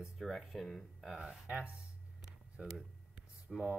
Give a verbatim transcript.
this direction uh, S, so the small